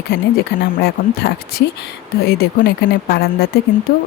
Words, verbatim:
এখানে যেখানে আমরা এখন থাকছি। তো এই দেখুন এখানে বারান্দাতে কিন্তু